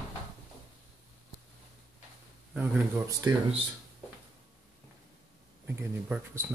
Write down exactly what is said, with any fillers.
Now we're going to go upstairs and get you breakfast.